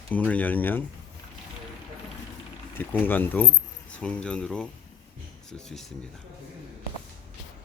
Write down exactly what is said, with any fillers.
문을 열면 뒷공간도 성전으로 쓸 수 있습니다.